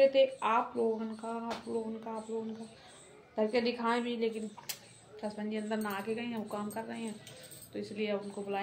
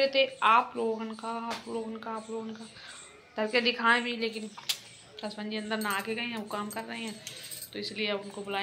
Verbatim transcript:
थे आप लोगन का आप लोगन का आप लोगन का करके दिखाएं भी, लेकिन ससबंदी अंदर नहा के गए हैं, वो काम कर रहे हैं, तो इसलिए उनको बुलाया।